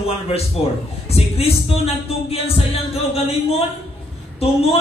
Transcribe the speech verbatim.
one verse four. Si Kristo nagtugyan sa iyang kaugalingon tungod